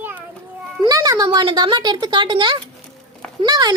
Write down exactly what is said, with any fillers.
என்ன மாமா இந்த அம்மாட்ட எடுத்து காட்டுங்க. என்ன